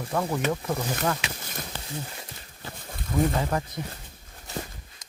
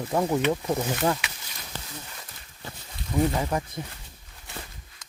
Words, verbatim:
짱구 옆으로 내가 종이 많이 봤지.